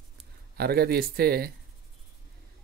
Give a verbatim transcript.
అరగదీస్తే